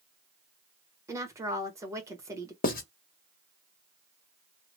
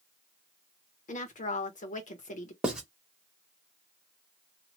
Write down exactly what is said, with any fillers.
And after all, it's a wicked city to